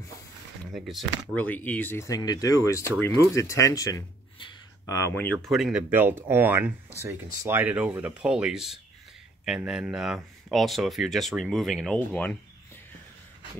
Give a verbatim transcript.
I think it's a really easy thing to do, is to remove the tension uh, when you're putting the belt on, so you can slide it over the pulleys. And then uh, also, if you're just removing an old one,